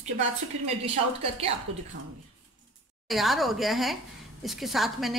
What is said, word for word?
उसके बाद से फिर मैं डिश आउट करके आपको दिखाऊंगी। तैयार हो गया है। इसके साथ मैंने